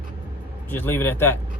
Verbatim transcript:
Just leave it at that.